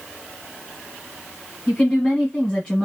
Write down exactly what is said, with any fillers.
You can do many things at your